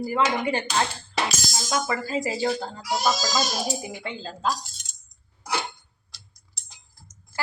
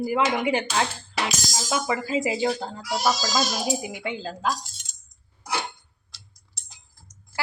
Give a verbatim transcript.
म्हणजे वाढवून घेतात ताट. आणि मला पापड खायचं आहे जेवताना, तर पापड भाजून घेते मी पहिल्यांदा.